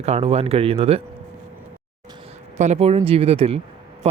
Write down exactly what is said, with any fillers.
കാണുവാൻ കഴിയുന്നത്. പലപ്പോഴും ജീവിതത്തിൽ